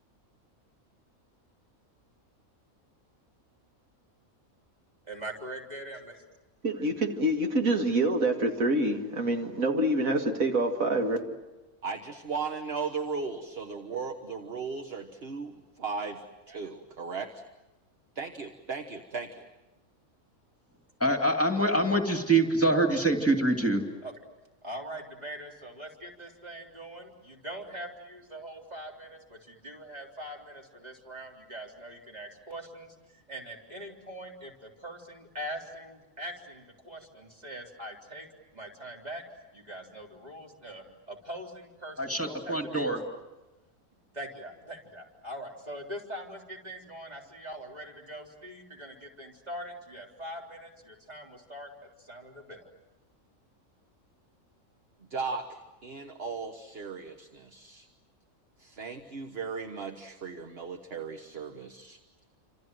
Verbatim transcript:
Am I correct, Daddy? You could you could just yield after three. I mean, nobody even has to take all five, right? I just want to know the rules. So the wor- the rules are two five two, correct? Thank you, thank you, thank you. I, I, I'm with I'm with you, Steve, because I heard you say two three two. Okay. All right, debaters. So let's get this thing going. You don't have to use the whole five minutes, but you do have five minutes for this round. You guys know you can ask questions. And at any point, if the person asking asking the question says, I take my time back, you guys know the rules. The opposing person... I shut the front door. Thank you, thank you. All right, so at this time, let's get things going. I see y'all are ready to go. Steve, you're going to get things started. You have five minutes. Your time will start at the sound of the bell. Doc, in all seriousness, thank you very much for your military service.